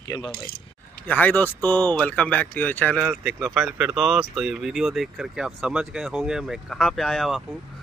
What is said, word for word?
हाय दोस्तों, welcome back to your channel टेक्नोफाइल फिरदौस। तो ये वीडियो देख करके आप समझ गए होंगे मैं कहाँ पे आया हुआ हूँ।